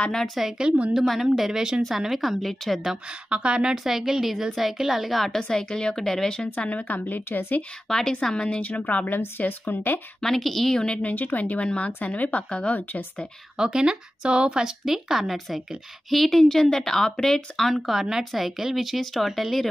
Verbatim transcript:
Carnot cycle ముందు మనం derivations అనేవి కంప్లీట్ చేద్దాం. ఆ కార్నాట్ సైకిల్, డీజిల్ సైకిల్ అలాగే ఆటో సైకిల్ యొక్క డెరివేషన్స్ అనేవి కంప్లీట్ చేసి వాటికి సంబంధించిన ప్రాబ్లమ్స్ చేసుకుంటే మనకి ఈ యూనిట్ నుంచి ట్వంటీ వన్ మార్క్స్ అనేవి పక్కాగా వచ్చేస్తాయి. ఓకేనా? So first the Carnot cycle. Heat engine that operates on Carnot cycle which is totally